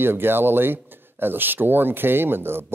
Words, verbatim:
of Galilee, and the storm came, and the